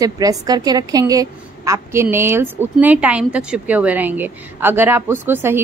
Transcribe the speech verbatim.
से प्रेस करके रखेंगे, आपके नेल्स उतने टाइम तक चिपके हुए रहेंगे। अगर आप उसको सही